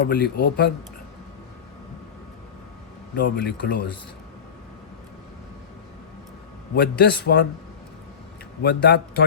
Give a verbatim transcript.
normally open, normally closed. With this one, when that